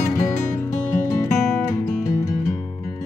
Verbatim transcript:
(no speech)